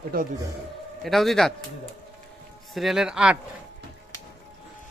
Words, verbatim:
এটাও দুই দাঁত, এটাও দুই দাঁত, সিরিয়ালের আট।